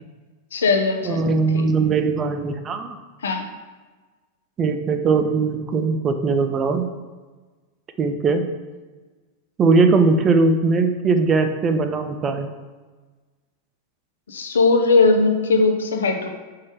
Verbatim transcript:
चलो ठीक। मेरी बारी है ना। हाँ ठीक है, तो सोचने को पड़ा। ठीक है, सूर्य का मुख्य रूप में किस गैस से बना होता है? सूर्य मुख्य रूप से हाइड्रो